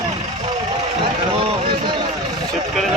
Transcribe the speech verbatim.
शेतकरी